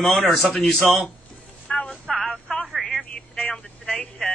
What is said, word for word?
Or something you saw? I was I saw her interview today on the Today Show.